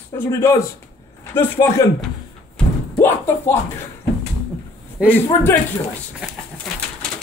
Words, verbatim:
That's what he does. This fucking... What the fuck? This is ridiculous.